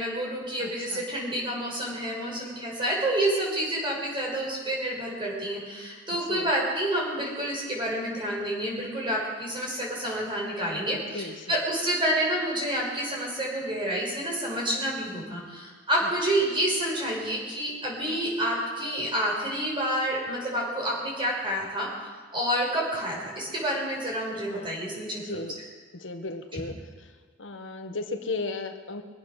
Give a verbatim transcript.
वो रुकी अभी जैसे अच्छा। ठंडी का मौसम है, मौसम कैसा है? तो ये सब चीज़ें काफ़ी ज़्यादा उस पे निर्भर करती हैं। तो कोई जी, बात नहीं, हम बिल्कुल इसके बारे में ध्यान देंगे, बिल्कुल आपकी समस्या का समाधान निकालेंगे। जी, जी। पर उससे पहले ना मुझे आपकी समस्या को गहराई से ना समझना भी होगा। आप मुझे ये समझाइए कि अभी आपकी आखिरी बार मतलब आपको आपने क्या खाया था और कब खाया था? इसके बारे में ज़रा मुझे बताइए संक्षिप्त जी, रूप से। जी, बिल्कुल। अ, जैसे कि अ